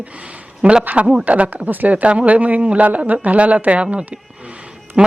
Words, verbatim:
मला फार मोठा धक्का बसलेला, त्यामुळे मी मुलाला घालायला तयार नव्हती.